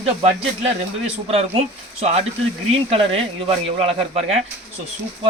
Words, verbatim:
இந்த பட்ஜெட்டில் ரொம்பவே சூப்பராக இருக்கும். ஸோ அடுத்தது க்ரீன் கலரு, இது பாருங்கள் எவ்வளோ அழகாக இருப்பாருங்க. So super